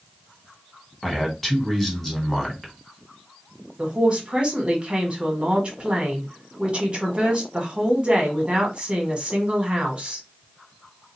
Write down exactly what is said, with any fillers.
I had two reasons in mind. The horse presently came to a large plain, which he traversed the whole day without seeing a single house.